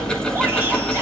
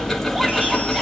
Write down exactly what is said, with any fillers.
(no speech)